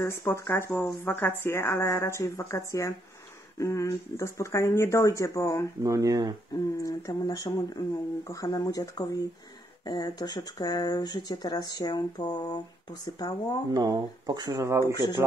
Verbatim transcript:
spotkać, bo w wakacje, ale raczej w wakacje do spotkania nie dojdzie, bo no nie. temu naszemu kochanemu dziadkowi troszeczkę życie teraz się po, posypało. No, pokrzyżowały się